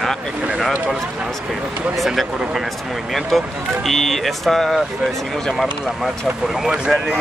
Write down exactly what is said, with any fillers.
En general a todas las personas que estén de acuerdo con este movimiento, y esta le decidimos llamarla la marcha por el